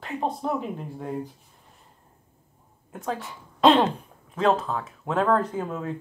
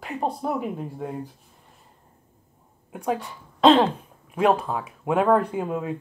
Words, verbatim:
people smoking these days. It's like, real talk. Whenever I see a movie